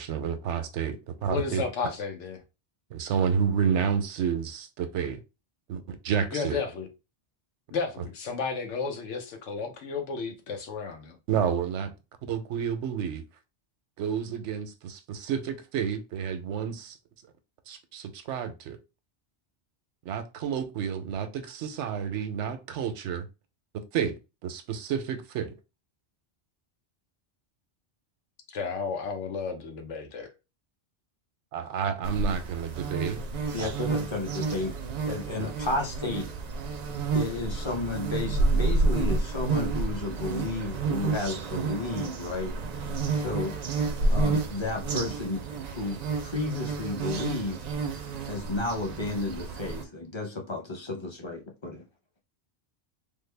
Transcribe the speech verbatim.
of an apostate. apostate. What is an apostate then? It's someone who renounces the faith, who rejects yeah, it. Definitely. Definitely. Somebody that goes against the colloquial belief that's around them. No, well, not colloquial belief. Goes against the specific faith they had once subscribed to. Not colloquial, not the society, not culture, the faith, the specific faith. Yeah, I, I would love to debate that. I, I, I'm not going to debate. Yeah, I'm not going to debate. An, an apostate is someone, basically, basically is someone who's a believer, who has believed, right? So um, that person who previously believed has now abandoned the faith. Like, that's about the simplest way to put it.